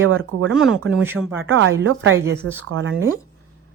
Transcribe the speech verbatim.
వరకు కూడా మనం ఒక నిమిషం పాటు ఆయిల్లో ఫ్రై చేసేసుకోవాలండి.